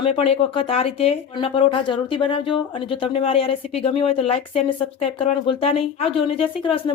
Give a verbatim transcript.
તમે પણ એક વખત આ રીતે પણના પરોઠા જરૂરથી બનાવજો અને જો તમને મારી આ રેસીપી ગમી હોય તો લાઈક શેર અને સબસ્ક્રાઇબ કરવાનું ભૂલતા નહીં. આવજો અને જય શ્રી કૃષ્ણ.